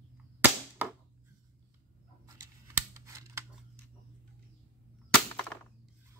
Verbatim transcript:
(no speech)